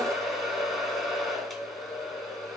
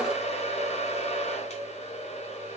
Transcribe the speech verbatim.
(no speech)